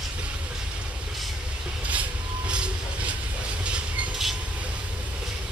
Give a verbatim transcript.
(no speech)